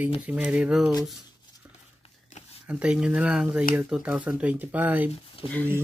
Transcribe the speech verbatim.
Antayin nyo si Mary Rose. Antayin nyo na lang sa year two thousand twenty-five. Pag-uwi